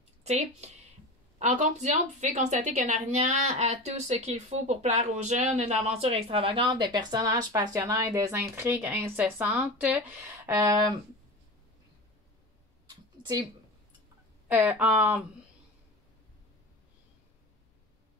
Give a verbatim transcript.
Tu sais, en conclusion, vous pouvez constater que Narnia a tout ce qu'il faut pour plaire aux jeunes, une aventure extravagante, des personnages passionnants et des intrigues incessantes. Euh, tu sais, euh, en...